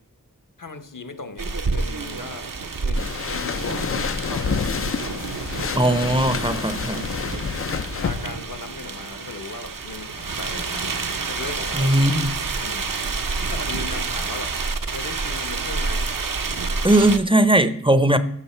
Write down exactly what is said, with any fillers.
ถ้ามันคีย์ไม่ตรงเนี่ยก็อ๋อครับครับครับการวันนับเงินมาจะรู้ว่าแบบมีใครเรื่องของมีการถามว่าแบบเออใช่ใช่ผมผมอยาก